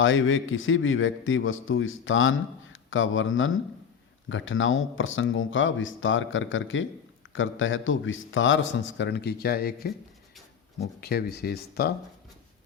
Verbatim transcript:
आए हुए किसी भी व्यक्ति, वस्तु, स्थान का वर्णन घटनाओं, प्रसंगों का विस्तार कर करके करता है। तो विस्तार संस्करण की क्या एक मुख्य विशेषता